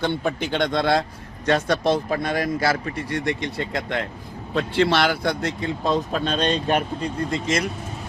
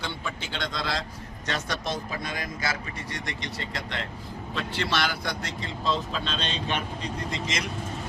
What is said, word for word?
पट्टीकडे जरा जास्त पाऊस पडणार आहे आणि गारपिटीची देखील शक्यता आहे. पश्चिम महाराष्ट्रात देखील पाऊस पडणार आहे, गारपिटीची देखील